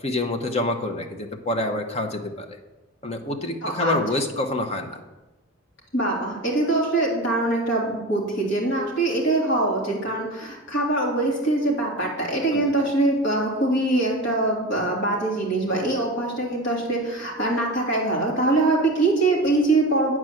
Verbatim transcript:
ফ্রিজের মধ্যে জমা করে রাখি যাতে পরে আবার খাওয়া যেতে পারে। মানে অতিরিক্ত ও খাবার আচ্ছা। ওয়েস্ট কখনো হয় না। বাহ! বাহ! এটা তো আসলে দারুণ একটা বুদ্ধি যে না আসলে এটাই হওয়া উচিত। কারণ খাবার ওয়েস্টের যে ব্যাপারটা এটা হুম, কিন্তু আসলে আ খুবই একটা বা বাজে জিনিস বা এই অভ্যাসটা কিন্তু আসলে আ না থাকাই ভালো। তাহলে হবে কি যে এই যে পরব